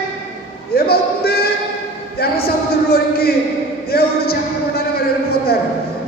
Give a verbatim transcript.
ఏమవుతుంది? ఎర్ర సముద్రంలోకి దేవుడు చెప్పకుండానే మరి వెళ్ళిపోతారు.